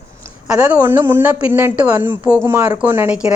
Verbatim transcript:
அதாவது ஒன்று முன்ன பின்னன்ட்டு வந் போகுமா இருக்கும்னு நினைக்கிறேன்.